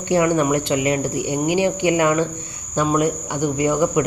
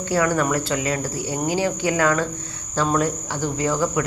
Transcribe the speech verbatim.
ഒക്കെയാണ് നമ്മൾ ചൊല്ലേണ്ടത്, എങ്ങനെയൊക്കെയാണ് നമ്മൾ അത് ഉപയോഗപ്പെടുത്തുന്നത്